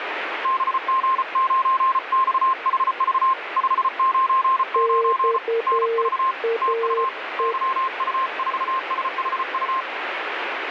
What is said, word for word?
(no speech)